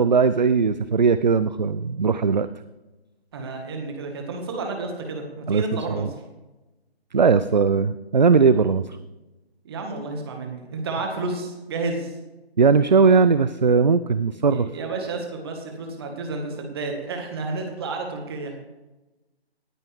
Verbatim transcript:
والله عايز اي سفريه كده نخ... نروحها دلوقتي. انا ان كده كده، طب ما تصلي على النبي يا اسطى كده، ما عليه تيجي الصلاه نطلع بره والسلام. مصر. لا يا اسطى، هنعمل ايه بره مصر؟ يا عم والله اسمع مني، انت معاك فلوس جاهز؟ يعني مش قوي يعني، بس ممكن نتصرف. يا باشا اسكت بس، فلوس مع التوز انت سداد، احنا هنطلع على تركيا.